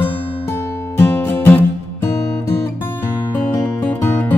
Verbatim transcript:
(no speech)